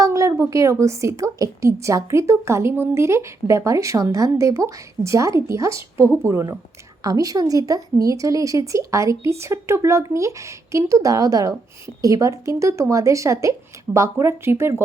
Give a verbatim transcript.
বাংলার বুকে অবস্থিত একটি জাগ্রত কালী মন্দিরের ব্যাপারে সন্ধান দেব, যার ইতিহাস বহু পুরনো। আমি সঞ্জিতা নিয়ে চলে এসেছি আরেকটি ছোট্ট ব্লগ নিয়ে। কিন্তু দাঁড়াও দাঁড়াও এবার কিন্তু তোমাদের সাথে বাঁকুড়া ট্রিপের